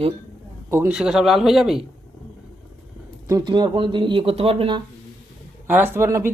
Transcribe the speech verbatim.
অগ্নিশিখা সব লাল হয়ে যাবে, তুমি তুমি আর কোনো দিন ইয়ে করতে পারবে না, আর আসতে পারবে না।